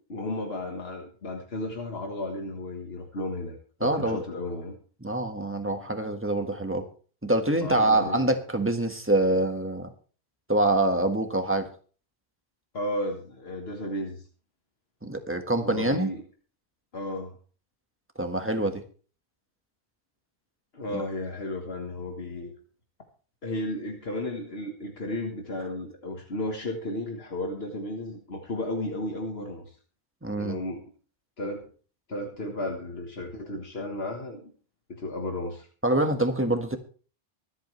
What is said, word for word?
وهم بقى مع بعد كذا شهر عرضوا عليه إن هو يروح لهم هناك، هو اه كان لو شاطر أوي يعني. اه لو حاجة زي كده برضه حلوة أوي. انت قلت لي انت اه ع- يعني عندك بيزنس تبع ابوك او حاجة، اه داتابيز. كومباني هو يعني. بي اه طب ما حلوة دي. اه هي حلوة فعلا. هو بي هي ال... ال- كمان ال... ال... الكارير بتاع ال... او اللي هو الشركة دي، الحوار الداتابيز مطلوبة أوي أوي أوي بره مصر. امم إنهم تلات تلات أرباع الشركات اللي بيشتغل معاها بتبقى بره مصر. خلي بالك انت ممكن برضه